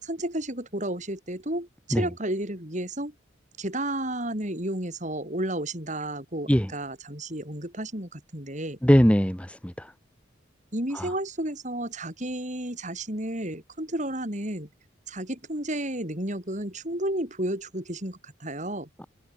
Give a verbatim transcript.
산책하시고 돌아오실 때도 체력 네. 관리를 위해서 계단을 이용해서 올라오신다고 예. 아까 잠시 언급하신 것 같은데 네네. 맞습니다. 이미 아. 생활 속에서 자기 자신을 컨트롤하는 자기 통제 능력은 충분히 보여주고 계신 것 같아요. 아